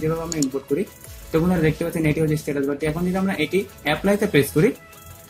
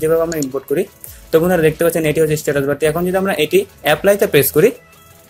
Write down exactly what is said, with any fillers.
যেভাবে আমরা ইম্পোর্ট করি তখন আমরা দেখতে পাচ্ছেন এটি হচ্ছে স্ট্যাটাস বারটি। এখন যদি আমরা এটি অ্যাপ্লাইতে প্রেস করি